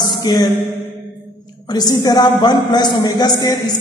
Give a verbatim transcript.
square और इसी तरह वन प्लस ओमेगा स्क्वायर